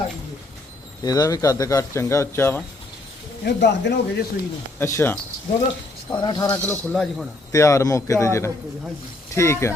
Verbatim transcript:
ਇਹਦਾ ਵੀ ਕੱਦ ਕੱਟ ਚੰਗਾ ਉੱਚਾ ਵਾ। ਇਹ ਦਸ ਦਿਨ ਹੋ ਗਏ ਜੀ ਸੂਈ ਨੂੰ। ਅੱਛਾ, ਦੁੱਧ ਸਤਾਰਾਂ ਅਠਾਰਾਂ ਕਿਲੋ ਖੁੱਲਾ ਜੀ ਹੁਣ ਤਿਆਰ ਮੌਕੇ ਤੇ ਜਿਹੜਾ। ਹਾਂਜੀ ਠੀਕ ਹੈ।